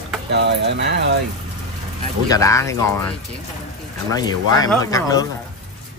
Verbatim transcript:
Trời ơi má ơi. Ủa trà đá thấy ngon à. Em nói nhiều quá em hơi cắt nước.